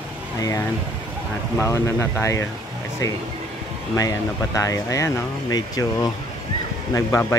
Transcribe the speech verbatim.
Ayan. At mauna na tayo kasi may ano pa tayo. Ayan, oh, medyo nagbabay